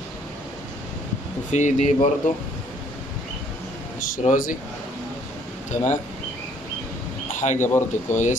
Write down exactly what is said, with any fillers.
وفي دي برضو الشرازي، تمام، حاجة برضو كويسة.